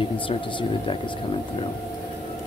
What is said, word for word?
You can start to see the deck is coming through.